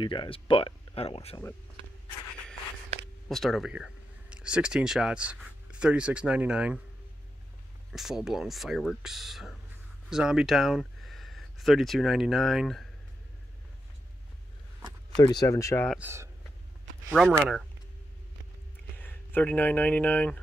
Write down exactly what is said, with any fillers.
you guys, but I don't want to film it. We'll start over here. sixteen shots, thirty-six ninety-nine. Full-blown fireworks. Zombie Town, thirty-two ninety-nine. thirty-seven shots. Rum Runner, thirty-nine ninety-nine.